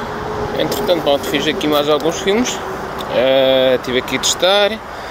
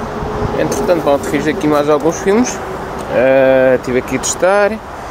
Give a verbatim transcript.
Entretanto, pronto, fiz aqui mais alguns filmes, uh, estive aqui a testar.